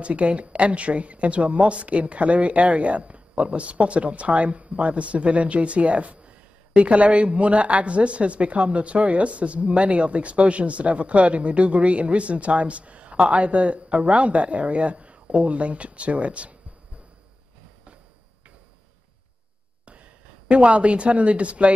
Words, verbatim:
He gained entry into a mosque in Kaleri area, but was spotted on time by the civilian J T F. The Kaleri Muna axis has become notorious as many of the explosions that have occurred in Maiduguri in recent times are either around that area or linked to it. Meanwhile, the internally displaced